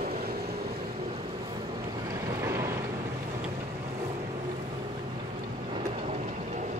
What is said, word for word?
(no speech)